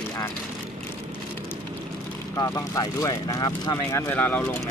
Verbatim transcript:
สี่อันก็ต้องใส่ด้วยนะครับถ้าไม่งั้นเวลาเราลง